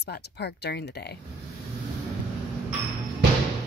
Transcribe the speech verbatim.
spot to park during the day.